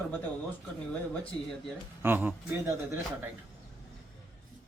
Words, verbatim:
બતાવો ઓસ્કરની વચ્ચે છે અત્યારે બે દાંતે ત્રેસઠ હાઈટ